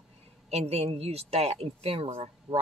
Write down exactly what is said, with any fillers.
and then use that ephemera right